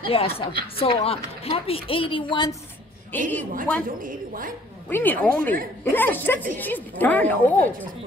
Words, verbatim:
Yes. So uh, happy eighty-one th eighty-one. eighty-one? She's only eighty-one? What do you mean only? She's darn old.